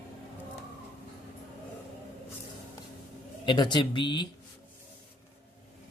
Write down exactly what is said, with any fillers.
এটা হচ্ছে বি,